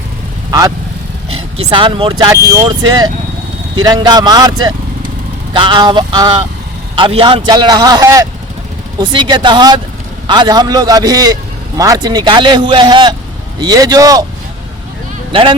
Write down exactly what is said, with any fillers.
आज किसान मोर्चा की ओर से तिरंगा मार्च का अभियान चल रहा है। उसी के तहत आज हम लोग अभी मार्च निकाले हुए हैं। ये जो नरेंद्र